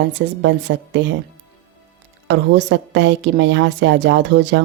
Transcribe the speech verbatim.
Chances बन सकते हैं और हो सकता है कि मैं यहाँ से आज़ाद हो जाऊँ।